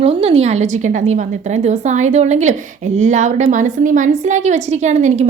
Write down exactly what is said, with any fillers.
ഒന്നും നീ ആലോചിക്കേണ്ട, നീ വന്ന് ഇത്രയും ദിവസം ആയതുള്ളെങ്കിലും എല്ലാവരുടെ മനസ്സ് നീ മനസ്സിലാക്കി വെച്ചിരിക്കുകയാണെന്ന് എനിക്ക്